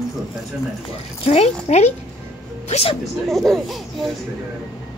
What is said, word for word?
Better network. Ready? Ready? Push up.